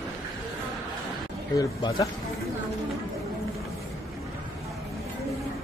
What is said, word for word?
여기 맞아?